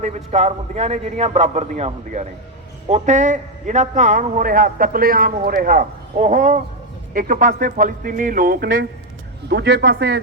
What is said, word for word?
ਦੇ ਵਿਚਕਾਰ ਹੁੰਦੀਆਂ ਨੇ ਜਿਹੜੀਆਂ ਬਰਾਬਰ ਦੀਆਂ ਹੁੰਦੀਆਂ ਨੇ। ਉੱਥੇ ਜਿਹੜਾ ਘਾਣ ਹੋ ਰਿਹਾ, ਕਤਲੇਆਮ ਹੋ ਰਿਹਾ, ਉਹ ਇੱਕ ਪਾਸੇ ਫਲਸਤੀਨੀ ਲੋਕ ਨੇ, ਦੂਜੇ ਪਾਸੇ